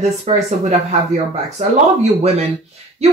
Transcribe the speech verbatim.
this person would have had your back. So a lot of you women, you